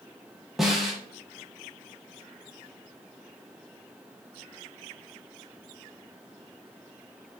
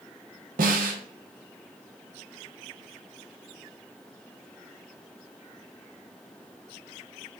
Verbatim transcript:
(no speech)